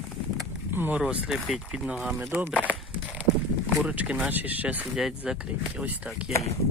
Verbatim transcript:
Мороз репить під ногами добре. Курочки наші ще сидять закриті. Ось так я їх